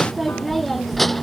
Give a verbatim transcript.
So players.